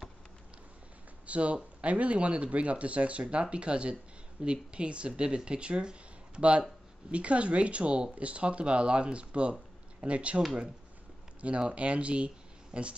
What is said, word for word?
So I really wanted to bring up this excerpt, not because it really paints a vivid picture, but because Rachel is talked about a lot in this book, and their children, you know, Angie and